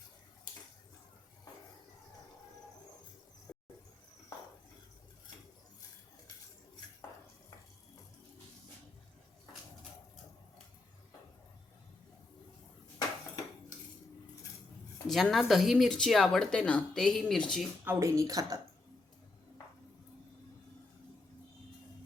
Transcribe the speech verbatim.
ज्यांना दही मिरची आवडते ना तेही मिरची आवडीने खातात.